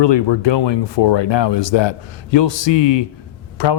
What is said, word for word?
really we're going for right now is that you'll see probably